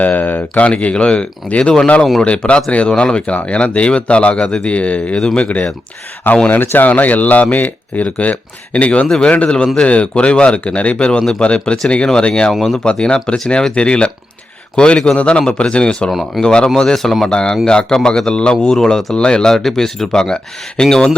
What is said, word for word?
காணிக்கைகளோ எது வேணாலும் உங்களுடைய பிரார்த்தனை எது வேணாலும் வைக்கலாம். ஏன்னா தெய்வத்தால் ஆகாதது எதுவுமே கிடையாது. அவங்க நினச்சாங்கன்னா எல்லாமே இருக்குது. இன்றைக்கி வந்து வேண்டுதல் வந்து குறைவாக இருக்குது. நிறைய பேர் வந்து பர பிரச்சனைக்குன்னு வரீங்க, அவங்க வந்து பார்த்திங்கன்னா பிரச்சனையாகவே தெரியல. கோயிலுக்கு வந்து தான் நம்ம பிரச்சனையை சொல்லணும். இங்கே வரும்போதே சொல்ல மாட்டாங்க. அங்கே அக்கம் பக்கத்துலலாம் ஊர் உலகத்துலலாம் எல்லார்ட்டையும் பேசிகிட்டு இருப்பாங்க. இங்கே வந்து